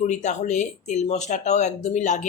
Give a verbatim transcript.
করি তাহলে তেল মশলাটাও একদমই লাগে